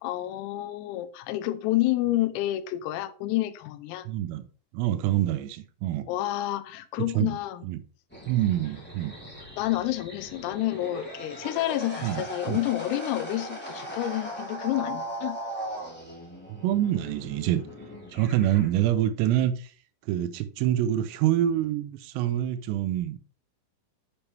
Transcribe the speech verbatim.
어. 아니 그 본인의 그거야? 본인의 경험이야? 경험담. 어, 경험담이지. 어. 와 그 전, 그렇구나. 음, 음, 음. 나는 완전 잘못했어. 나는 뭐 이렇게 세 살에서 다섯 살 음. 사이 엄청 어리면 어릴수록 더 좋다고 생각했는데 그건 아니구나. 그건 아니지. 이제 정확한 난 내가 볼 때는 그 집중적으로 효율성을 좀